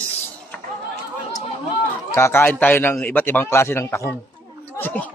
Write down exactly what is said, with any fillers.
Kakain tayo ng iba't ibang klase ng tahong.